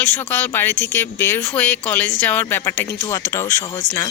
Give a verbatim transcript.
সকাল বাড়ি থেকে বের হয়ে কলেজ যাওয়ার ব্যাপারটা কিন্তু অতটাও সহজ না।